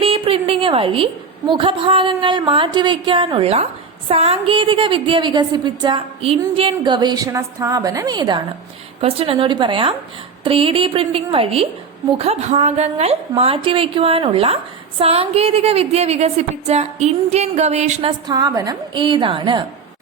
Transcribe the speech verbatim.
Three D printing വഴി മുഖഭാഗങ്ങൾ മാറ്റിവെക്കാനുള്ള സാങ്കേതിക വിദ്യ വികസിപ്പിച്ച ഇന്ത്യൻ ഗവേഷണ സ്ഥാപനം ഏതാണ്? ക്വസ്റ്റ്യൻ ഒന്നുകൂടി പറയാം. ത്രീ ഡി പ്രിന്റിംഗ് വഴി മുഖഭാഗങ്ങൾ മാറ്റിവെക്കുവാനുള്ള സാങ്കേതിക വിദ്യ വികസിപ്പിച്ച ഇന്ത്യൻ ഗവേഷണ സ്ഥാപനം ഏതാണ്?